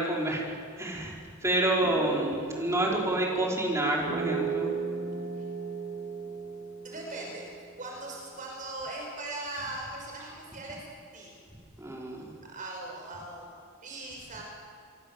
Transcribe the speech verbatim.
comer. Pero no me tocó de cocinar, por ejemplo. Depende. Cuando, cuando es para personas especiales, sí. Ah. Hago, hago pizza,